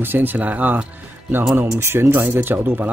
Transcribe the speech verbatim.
掀起来啊，然后呢，我们旋转一个角度把它